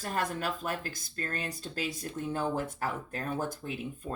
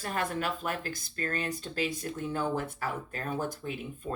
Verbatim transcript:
has enough life experience to basically know what's out there and what's waiting for